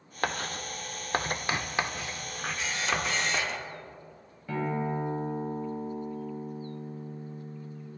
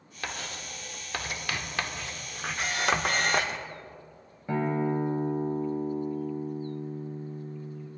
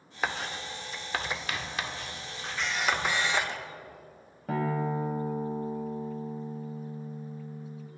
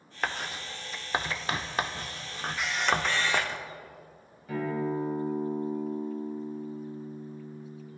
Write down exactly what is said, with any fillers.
(no speech)